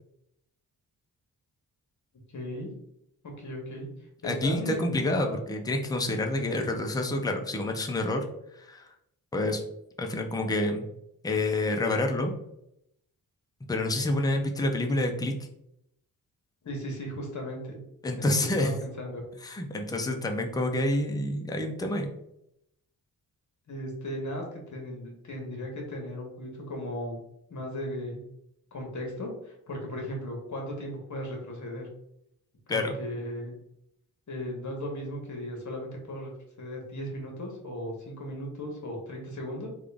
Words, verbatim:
Ok, ok, ok. La Aquí verdad, está eh, complicada porque tienes que considerar de que el retroceso, claro, si cometes un error, pues al final como que eh, repararlo. Pero no sé si alguna vez viste la película de Click. sí, sí, sí, justamente. En eso estaba Entonces, pensando. entonces también como que hay, hay un tema ahí. Este, nada, más que ten- tendría que tener un poquito como más de contexto, porque por ejemplo, ¿cuánto tiempo puedes retroceder? Claro, Porque eh, no es lo mismo que digas solamente puedo retroceder diez minutos o cinco minutos o treinta segundos.